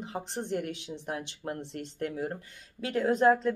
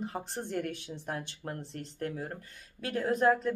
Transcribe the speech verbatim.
haksız yere işinizden çıkmanızı istemiyorum. Bir de özellikle